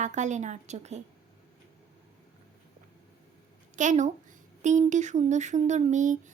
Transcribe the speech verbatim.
তাকালেন আর চোখে। কেন তিনটি সুন্দর সুন্দর মেয়ে